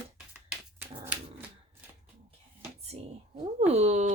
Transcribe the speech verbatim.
Um, okay, let's see. Ooh.